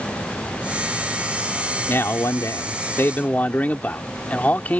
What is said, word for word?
Now one day, they had been wandering about, and all came